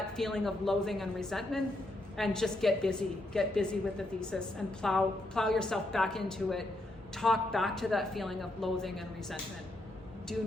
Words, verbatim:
that feeling of loathing and resentment and just get busy, get busy with the thesis and plow, plow yourself back into it. Talk back to that feeling of loathing and resentment.